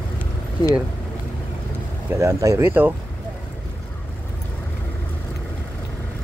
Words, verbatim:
Here. Dadaan tayo rito.